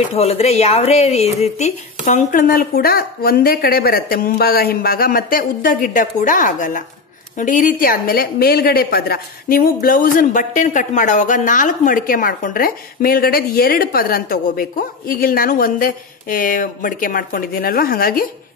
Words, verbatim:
ಇಟ್ಟು ಹೊಲಿದ್ರೆ ಯಾವುದೇ ರೀತಿ ಟೊಂಕಳನಲ್ಲಿ ಕೂಡ ಒಂದೇ ಕಡೆ ಬರುತ್ತೆ, ಮುಂಭಾಗ ಹಿಂಭಾಗ, ಮತ್ತೆ ಉದ್ದ ಗಿಡ್ಡ ಕೂಡ ಆಗಲ್ಲ ನೋಡಿ. ಈ ರೀತಿ ಆದ್ಮೇಲೆ ಮೇಲ್ಗಡೆ ಪದ್ರ, ನೀವು ಬ್ಲೌಸ್ ಬಟ್ಟೆನ ಕಟ್ ಮಾಡುವಾಗ ನಾಲ್ಕು ಮಡಿಕೆ ಮಾಡ್ಕೊಂಡ್ರೆ ಮೇಲ್ಗಡೆ ಎರಡು ಪದ್ರ ಅಂತ ತಗೋಬೇಕು. ಈಗ ಇಲ್ಲಿ ನಾನು ಒಂದೇ ಮಡಿಕೆ ಮಾಡ್ಕೊಂಡಿದ್ದೀನಲ್ವಾ, ಹಾಗಾಗಿ